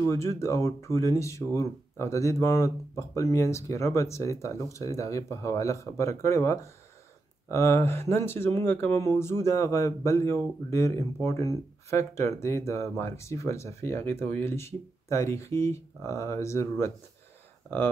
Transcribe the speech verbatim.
وجود او ټولنیز شعور او د دې دواړو په خپل منځ کې ربط سره تعلق سره د هغې په حواله خبره کړې وه. نن چې زموږ کومه موضوع ده هغه بل یو ډېر امپورټنټ فیکټر دی د مارکسي فلسفې، هغې ته ویلی شي تاریخي ضرورت.